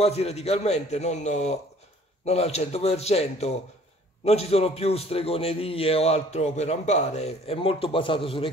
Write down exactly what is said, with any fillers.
quasi radicalmente, non, non al cento per cento, non ci sono più stregonerie o altro per rampare, è molto basato sulle